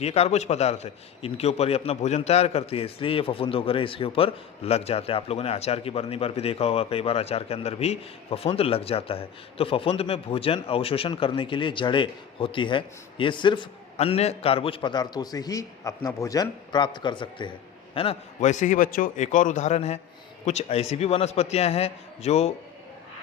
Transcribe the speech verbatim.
ये कार्बोज पदार्थ है, इनके ऊपर ये अपना भोजन तैयार करती है, इसलिए ये फफूंद वगैरह इसके ऊपर लग जाते हैं। आप लोगों ने अचार की बरनी पर भी देखा होगा, कई बार अचार के अंदर भी फफूंद लग जाता है। तो फफूंद में भोजन अवशोषण करने के लिए जड़ें होती है, ये सिर्फ अन्य कार्बोज पदार्थों से ही अपना भोजन प्राप्त कर सकते हैं, है ना। वैसे ही बच्चों एक और उदाहरण है, कुछ ऐसी भी वनस्पतियाँ हैं जो